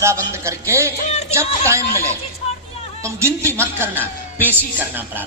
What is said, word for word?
बंद करके जब टाइम मिले तुम गिनती मत करना, पेशी करना प्रारंभ।